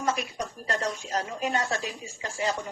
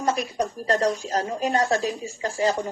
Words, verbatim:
makikipagkita daw si ano, eh nasa dentist kasi ako nung